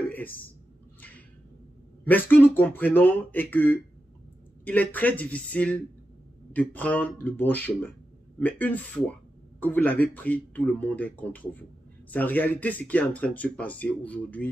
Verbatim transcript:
S. Mais ce que nous comprenons est que il est très difficile de prendre le bon chemin. Mais une fois que vous l'avez pris, tout le monde est contre vous. C'est en réalité ce qui est en train de se passer aujourd'hui